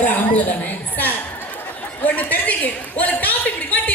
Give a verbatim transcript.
ஆம்பளை தானே சார். ஒண்ணு தெரிஞ்சுக்க, ஒரு காப்பி குடி